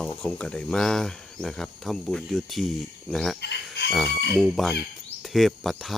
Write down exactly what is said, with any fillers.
ผมก็ได้มานะครับทำบุญอยู่ที่นะฮะหมู่บ้านเทพประท